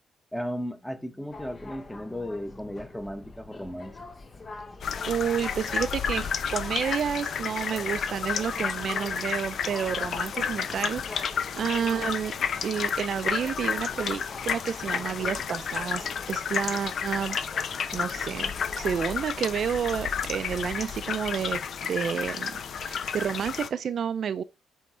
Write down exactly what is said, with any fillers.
Am, ¿a ti cómo te va con el género de comedias románticas o romance? Uy, pues fíjate que comedias no me gustan, es lo que menos veo, pero romance como tal. ah, y en abril vi una película que se llama Vidas Pasadas. Es la, ah, no sé, segunda que veo en el año así como de, de, de romance, casi no me gusta.